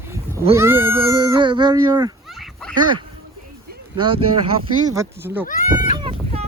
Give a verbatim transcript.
Where, where, where, where, where you're? Here. Now they're happy, but look.